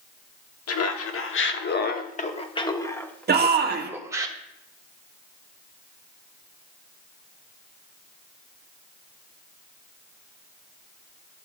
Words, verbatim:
Die!